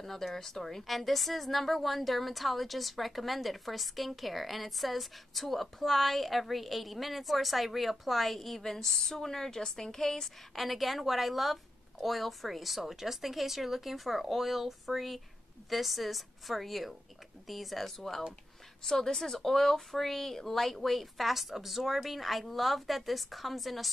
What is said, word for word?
another story. And this is number one dermatologist recommended for skincare, and it says to apply every eighty minutes. Of course, I reapply even sooner just in case. And again, what I love, oil free. So just in case you're looking for oil free, this is for you. These as well. So this is oil free, lightweight, fast absorbing. I love that this comes in a